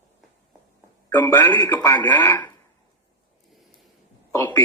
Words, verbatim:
Kembali kepada topik.